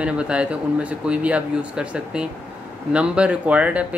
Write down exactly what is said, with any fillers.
मैंने बताए थे उनमें से कोई भी आप यूज़ कर सकते हैं। नंबर रिक्वायर्ड है